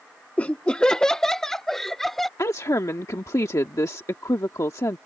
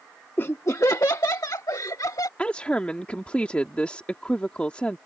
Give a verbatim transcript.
As Hermann completed this equivocal sentence,